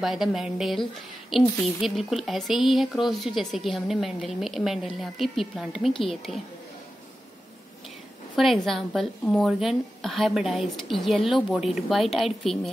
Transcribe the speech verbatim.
By the Mendel इन बीज। ये बिल्कुल ऐसे ही है क्रॉस जो जैसे कि हमने मेंडल में मेंडल ने आपके पी प्लांट में किए थे। For example, Morgan hybridised yellow bodied white eyed female